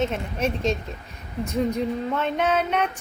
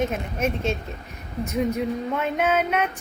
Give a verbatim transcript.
এখানে এইদিকে এইদিকে ঝুনঝুন ময়না নাচ